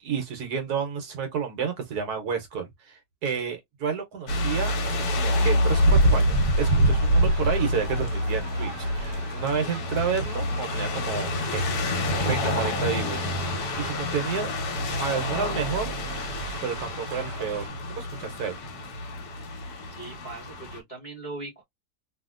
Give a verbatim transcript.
y estoy siguiendo a un streamer colombiano que se llama Westcon. Eh, yo a él lo conocía hace tres o cuatro años. Escuché su nombre por ahí y sabía que transmitía en Twitch. Una vez entré a verlo, como tenía como treinta, cuarenta views. Y su contenido, a ver, no era el mejor, pero tampoco era el peor. ¿Cómo escuchaste a él? Sí, parce, pues yo también lo vi